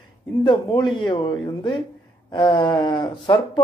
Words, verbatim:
இந்த மூலிகை வந்து சர்ப்ப